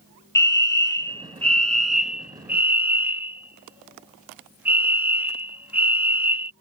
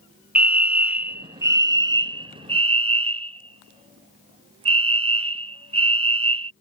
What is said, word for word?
(no speech)